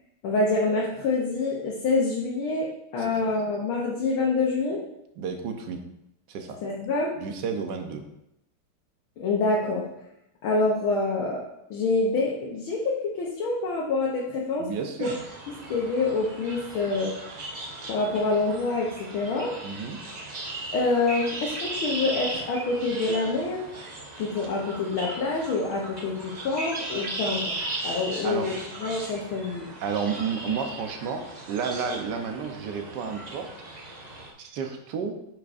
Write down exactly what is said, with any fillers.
On va dire mercredi seize juillet à mardi vingt-deux juillet? Ben écoute, oui, c'est ça. Ça te va? Du seize au vingt-deux. D'accord. Alors, euh, j'ai des, j'ai quelques questions par rapport à tes préférences Bien pour que sûr. je puisse t'aider au plus euh, par rapport à l'endroit, et cetera. Mhm. Euh, est-ce que tu veux être à côté de la mer, plutôt à côté de la plage ou à côté du port ou qu'importe? Alors, Alors, ou vraiment centre-ville? alors m- moi, franchement, là, là, là maintenant, je dirais peu importe. Surtout